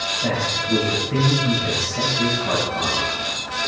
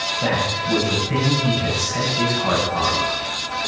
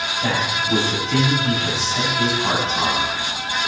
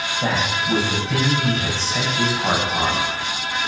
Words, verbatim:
Seth was the king who had set his heart on.